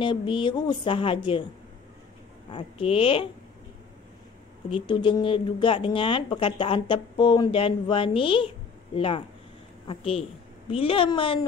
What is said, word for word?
biru sahaja. Okey. Begitu juga dengan perkataan tepung dan vanila. Okey. Bila men